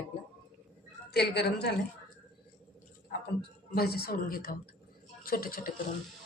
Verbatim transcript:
तेल गरम झालंय, आपण भजी सोडून घेत आहोत छोटे छोटे करून.